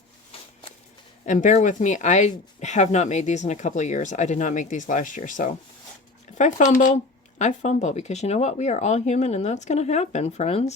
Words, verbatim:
And bear with me, I have not made these in a couple of years. I did not make these last year, so if I fumble, I fumble, because you know what? We are all human, and that's going to happen, friends.